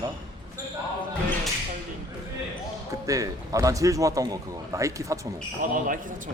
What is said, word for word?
그때 아 난 제일 좋았던 거 그거 나이키 사천오. 아 나 나이키 사천오.